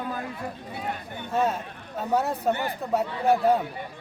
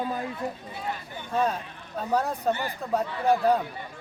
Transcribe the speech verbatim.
હા, અમારા સમસ્ત બાદપુરા ગામ